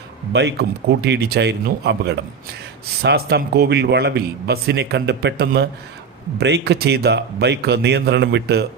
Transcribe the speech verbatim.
ബൈക്കും കൂട്ടിയിടിച്ചായിരുന്നു അപകടം. ശാസ്താംകോവിൽ വളവിൽ ബസ്സിനെ കണ്ട് പെട്ടെന്ന് ബ്രേക്ക് ചെയ്ത ബൈക്ക് നിയന്ത്രണം വിട്ട്